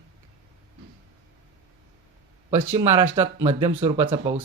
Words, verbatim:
पश्चिम महाराष्ट्रात मध्यम स्वरूपाचा पाऊस